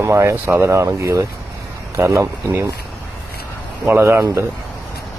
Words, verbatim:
മായ സാധനമാണെങ്കിൽ ഇത് കാരണം ഇനിയും വളരാണ്ട്